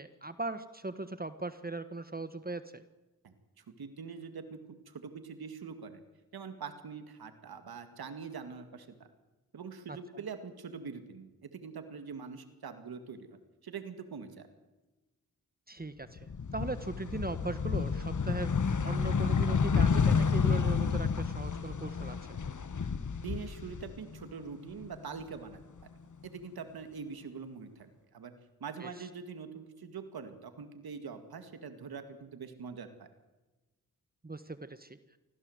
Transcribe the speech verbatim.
আবার ছোট, ছোট অভ্যাস ফেরার কোনো সহজ উপায় আছে? হ্যাঁ, ছুটির দিনে যদি আপনি খুব ছোট কিছু দিয়ে শুরু করেন, যেমন পাঁচ মিনিট হাঁটা বা চা নিয়ে জানালার পাশে দাঁড়ান এবং সুযোগ আচ্ছা। পেলে আপনি ছোট বিরতি নিন। এতে কিন্তু আপনার যে মানসিক চাপগুলো তৈরি হয়, সেটা কিন্তু কমে যায়। ঠিক আছে। তাহলে ছুটির দিনে অভ্যাসগুলো সপ্তাহের অন্য কোনো দিনও কি কাজে দেয় নাকি এগুলো নিয়মিত রাখতে সহজ কোনো কৌশল আছে? দিনের শুরুতে আপনি ছোট রুটিন বা তালিকা বানাতে পারেন। এতে কিন্তু আপনার এই বিষয়গুলো মনে থাকবে। আবার মাঝে, বেশ। মাঝে যদি নতুন কিছু যোগ করেন, তখন কিন্তু এই যে অভ্যাস, সেটা ধরে রাখা কিন্তু বেশ মজার হয়। বুঝতে পেরেছি।